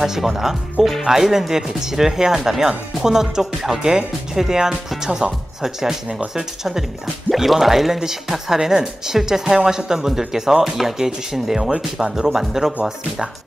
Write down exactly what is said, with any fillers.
하시거나 꼭 아일랜드에 배치를 해야 한다면 코너 쪽 벽에 최대한 붙여서 설치하시는 것을 추천드립니다. 이번 아일랜드 식탁 사례는 실제 사용하셨던 분들께서 이야기해 주신 내용을 기반으로 만들어 보았습니다.